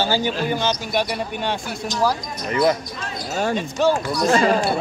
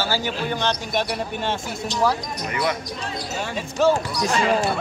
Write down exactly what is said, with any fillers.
Abangan nyo po yung ating gaganapin na season one. Ayun. Let's go!